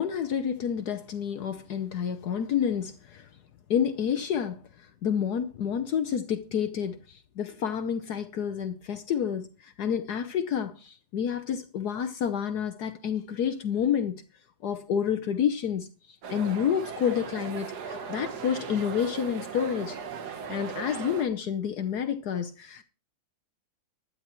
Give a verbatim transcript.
has rewritten the destiny of entire continents. In Asia, the mon- monsoons has dictated the farming cycles and festivals, and in Africa, we have this vast savannas that encouraged movement of oral traditions, and Europe's colder climate that pushed innovation and storage. And as you mentioned, the Americas